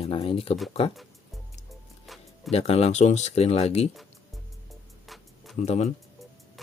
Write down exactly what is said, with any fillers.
Nah, ini kebuka. Dia akan langsung screen lagi, teman-teman.